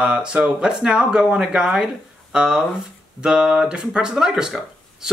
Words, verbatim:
Uh, so let's now go on a guide of the different parts of the microscope.